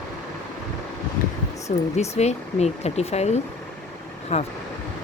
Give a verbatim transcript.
So this way make thirty-five half.